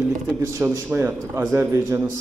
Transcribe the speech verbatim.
Birlikte bir çalışma yaptık. Azerbaycan'ın